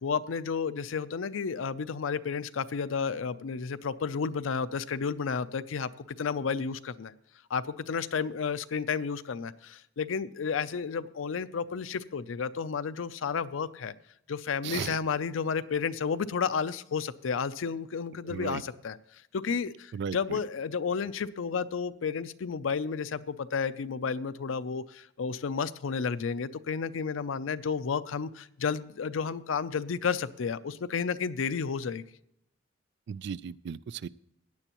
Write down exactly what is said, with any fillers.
वो अपने जो जैसे होता है ना कि अभी तो हमारे पेरेंट्स काफ़ी ज़्यादा अपने जैसे प्रॉपर रूल बनाया होता है, शेड्यूल बनाया होता है कि आपको कितना मोबाइल यूज़ करना है, आपको कितना टाइम अ, स्क्रीन टाइम यूज़ करना है। लेकिन अ, ऐसे जब ऑनलाइन प्रॉपर्ली शिफ्ट हो जाएगा तो हमारा जो सारा वर्क है, जो फैमिलीज़ है हमारी, जो हमारे पेरेंट्स हैं, वो भी थोड़ा आलस हो सकते हैं, आलसी उनके उनके अंदर भी आ राइट, सकता है। क्योंकि राइट, जब राइट। अ, जब ऑनलाइन शिफ्ट होगा तो पेरेंट्स भी मोबाइल में, जैसे आपको पता है कि मोबाइल में थोड़ा वो अ, उसमें मस्त होने लग जाएँगे। तो कहीं न कहीं मेरा मानना है जो वर्क हम जल्द जो हम काम जल्दी कर सकते हैं, उसमें कहीं न कहीं देरी हो जाएगी। जी, जी, बिल्कुल सही।